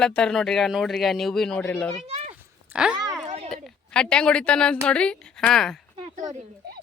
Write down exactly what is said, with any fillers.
ತರ ನೋಡ್ರಿ ಈಗ ನೋಡ್ರಿ ಈಗ ನೀವು ಬಿ ನೋಡ್ರಿ ಎಲ್ಲರು ಹಾ ಹಟ್ಟೆ ಹೆಂಗ್ ಹೊಡಿತಾನ ಅಂತ ನೋಡ್ರಿ ಹಾ